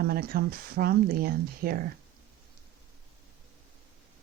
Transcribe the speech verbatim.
I'm going to come from the end here